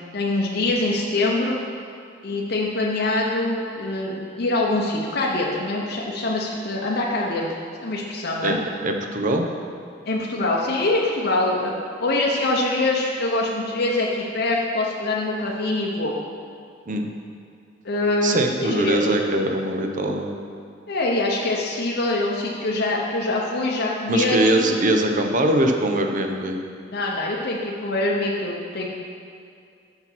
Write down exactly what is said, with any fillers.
tenho uns dias em setembro e tenho planeado uh, ir a algum sítio, cá dentro, né? Chama-se uh, andar cá dentro, é uma expressão, não é? É, é Portugal? Em Portugal, sim, ir em Portugal. Ou ir assim aos Jerez, eu gosto muito de Jerez, é aqui perto, posso pegar no carrinho e vou. Hum. Uh, sim, o Jerez é que é uma vitória. É, e acho que é acessível, é um sítio que eu já, que eu já fui, já conheço. Mas que ias, ias acampar ou ias para um Airbnb? Não, não, eu tenho que ir para um Airbnb, eu tenho